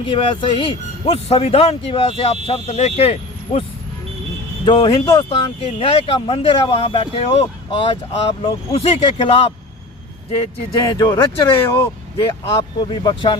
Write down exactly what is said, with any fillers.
की वजह से ही, उस संविधान की वजह से आप शर्त लेके उस जो हिंदुस्तान के न्याय का मंदिर है वहाँ बैठे हो। आज आप लोग उसी के खिलाफ ये चीज़ें जो रच रहे हो, ये आपको भी बख्शा